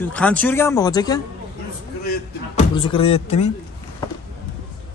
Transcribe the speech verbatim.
Qancha yurgan bu hoji aka? bir yuz qirq yetti ming.